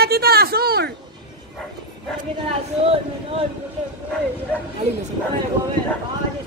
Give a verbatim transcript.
Quita el azul. Quita el azul, no, no, no, no.